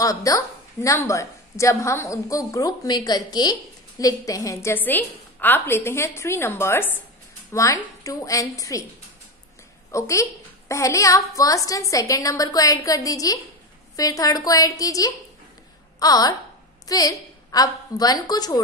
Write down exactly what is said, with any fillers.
Of the number जब हम उनको ग्रुप में करके लिखते हैं। जैसे आप लेते हैं three numbers one two and three. Okay, पहले आप फर्स्ट एंड सेकेंड नंबर को ऐड कर दीजिए, फिर थर्ड को ऐड कीजिए और फिर आप वन को छोड़